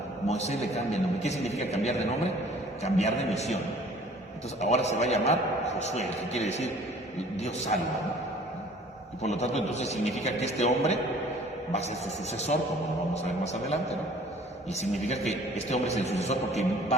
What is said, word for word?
Moisés le cambia el nombre. ¿Qué significa cambiar de nombre? Cambiar de misión. Entonces ahora se va a llamar Josué, que quiere decir Dios salva, ¿no? Y por lo tanto entonces significa que este hombre va a ser su sucesor, como lo vamos a ver más adelante, ¿no? Y significa que este hombre es el sucesor porque va